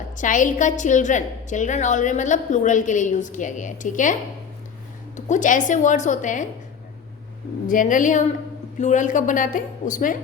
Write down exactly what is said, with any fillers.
Child का children, children already मतलब plural के लिए यूज़ किया गया है, ठीक है। तो कुछ ऐसे वर्ड्स होते हैं जनरली हम प्लूरल कब बनाते हैं, उसमें